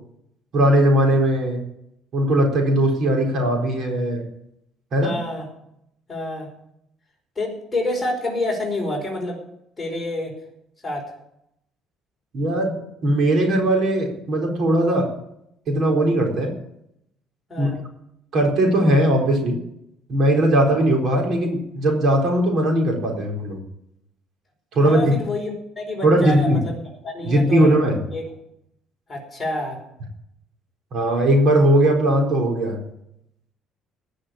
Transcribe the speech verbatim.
पुराने जमाने में उनको लगता है कि दोस्ती यारी खराबी है है ना। हाँ हाँ। ते, तेरे साथ कभी ऐसा नहीं हुआ क्या, मतलब तेरे साथ? यार मेरे घर वाले मतलब थोड़ा सा इतना वो नहीं करते हैं। हाँ करते तो हैं ऑब्वियसली। मैं इतना जाता भी नहीं हूँ बाहर, लेकिन जब जाता हूँ तो मना नहीं कर पाते हैं वो लोग। थोड़ा मैं हाँ, जिद फिर वही होता है कि थोड़ा बच्चा जिद्दी मतलब करता नहीं है जिद्दी तो हूँ ना मैं। एक। अच्छा। हाँ एक बार हो गया प्लान तो हो गया।